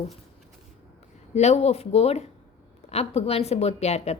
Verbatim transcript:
Love of God, आप भगवान से बहुत प्यार करते हैं।